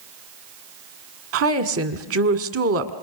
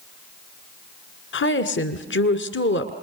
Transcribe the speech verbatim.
Hyacinth drew a stool up